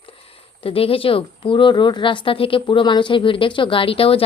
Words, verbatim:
তো দেখেছো পুরো রোড রাস্তা থেকে পুরো মানুষের ভিড়, দেখছো গাড়িটাও